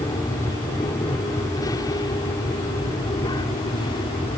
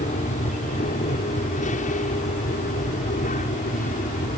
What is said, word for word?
(no speech)